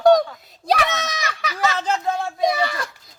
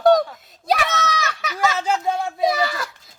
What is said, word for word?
দুই হাজার ডলার পেয়ে গেছে।